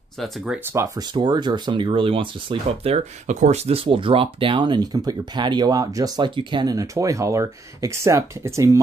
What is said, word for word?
So that's a great spot for storage, or if somebody really wants to sleep up there. Of course, this will drop down and you can put your patio out just like you can in a toy hauler, except it's a